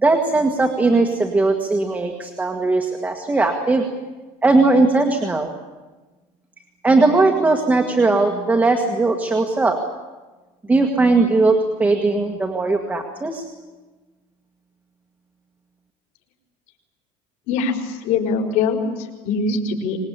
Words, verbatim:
That sense of inner stability makes boundaries less reactive and more intentional. And the more it feels natural, the less guilt shows up. Do you find guilt fading the more you practice? Yes, you know, guilt used to be